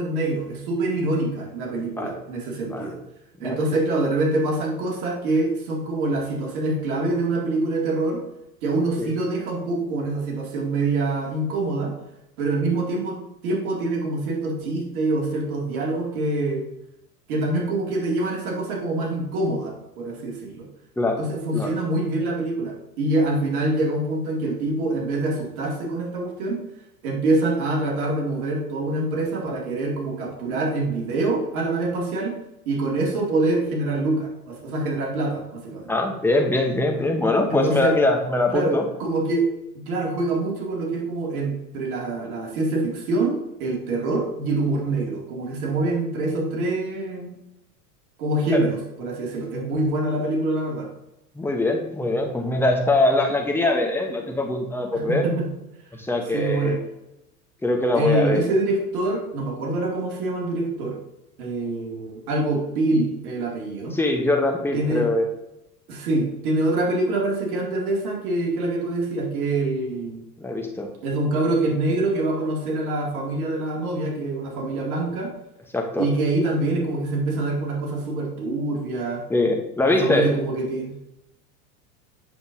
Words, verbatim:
medio, es súper irónica la película en ese sentido. Entonces, claro, de repente pasan cosas que son como las situaciones clave de una película de terror, que a uno sí lo deja un poco como en esa situación media incómoda, pero al mismo tiempo, tiempo tiene como ciertos chistes o ciertos diálogos que, que también como que te llevan a esa cosa como más incómoda, por así decirlo. Claro, Entonces funciona claro. muy bien la película. Y ya al final llega un punto en que el tipo, en vez de asustarse con esta cuestión, empiezan a tratar de mover toda una empresa para querer como capturar en video a la nave espacial y con eso poder generar lucas, o sea, generar plata, básicamente. Ah, bien, bien, bien, bien. Bueno, pues Entonces, me la, mira, me la apunto. Claro, como que, claro, juega mucho con lo que es como entre la, la ciencia ficción, el terror y el humor negro. Como que se mueven entre esos tres como géneros, por así decirlo. Es muy buena la película, la verdad. Muy bien, muy bien. Pues mira, esta, la, la quería ver, ¿eh? La tengo apuntada por ver. O sea que sí, bueno. creo que la voy eh, a ver. Ese director, no me acuerdo ahora cómo se llama el director. Eh, algo Peele, el apellido. Sí, Jordan Peele, tiene, creo. Sí, tiene otra película, parece que antes de esa, que, que la que tú decías, que la he visto. Es un cabro que es negro que va a conocer a la familia de la novia, que es una familia blanca. Exacto. Y que ahí también como que se empiezan a dar unas cosas súper turbias. Sí. ¿La viste? Como que tiene...